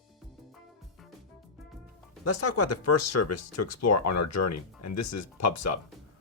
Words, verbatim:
Let's talk about the first service to explore on our journey, and this is PubSub.